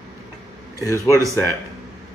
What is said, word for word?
is, what is that?